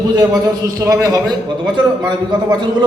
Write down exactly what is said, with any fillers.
পূজা বছর সুষ্ঠুভাবে হবে। গত বছর মানে বিগত বছরগুলো